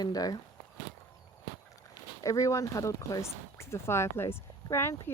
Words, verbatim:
window. Everyone huddled close to the fireplace. Grandpa